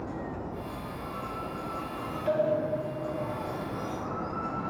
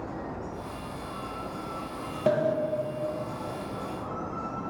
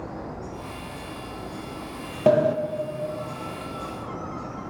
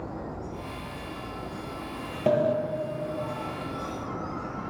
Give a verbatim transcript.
(no speech)